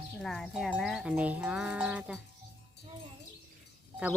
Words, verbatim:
หลายแท้แล้วอันนี้อ๋อจ้ะ